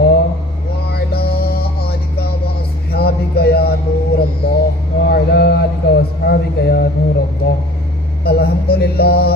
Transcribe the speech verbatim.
وعلى آلك وأصحابك يا نور الله وعلى آلك وأصحابك يا نور الله. الحمد لله.